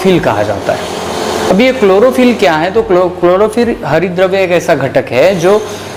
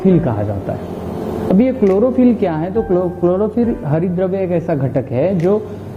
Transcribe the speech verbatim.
Chlorophyll कहा जाता है। अब ये क्लोरोफिल क्या है, तो क्लोरोफिल हरितद्रव्य एक ऐसा घटक है जो